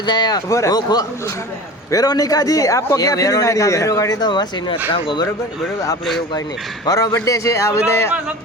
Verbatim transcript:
વેરોનિકા જી આપકો ક્યાં ફીલિંગ આ રહી है? વેરો ગાડી તો વાસી ના ટાંગો બરોબર બરોબર આપણે એવું કઈ નહીં. મારો બર્થડે છે આ બધા